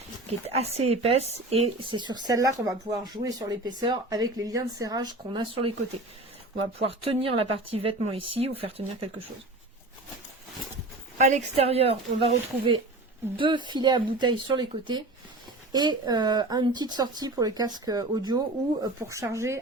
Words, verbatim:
qui est assez épaisse. Et c'est sur celle-là qu'on va pouvoir jouer sur l'épaisseur avec les liens de serrage qu'on a sur les côtés. On va pouvoir tenir la partie vêtement ici ou faire tenir quelque chose. À l'extérieur, on va retrouver deux filets à bouteilles sur les côtés et euh, une petite sortie pour les casques audio ou pour charger